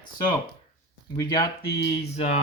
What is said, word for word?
So we got these. Uh,